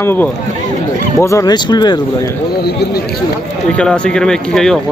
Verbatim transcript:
Bu bozor necha pul berdi bularga? Bozor yigirma ikki so'm. Ikkalasi yigirma ikki ga yo'q.